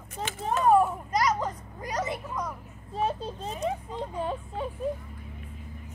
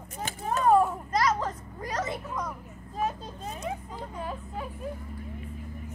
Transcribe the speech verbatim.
Whoa, that was really close. Sissy, did you see this, Sissy?